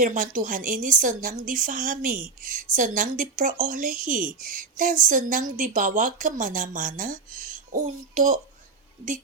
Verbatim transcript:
Firman Tuhan ini senang difahami, senang diperolehi, dan senang dibawa kemana-mana untuk di